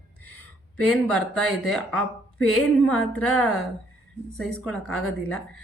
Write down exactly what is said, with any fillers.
Pain ಬರ್ತಾ ಇದೆ. ಆ ಪೇನ್ ಮಾತ್ರ ಸಹಿಸ್ಕೊಳಕ್ಕಾಗೋದಿಲ್ಲ.